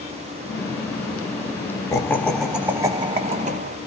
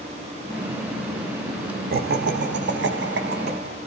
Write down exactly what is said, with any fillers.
(no speech)